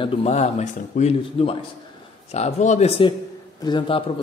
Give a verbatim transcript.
do mar, mais tranquilo e tudo mais. Tá? Vou lá descer, apresentar para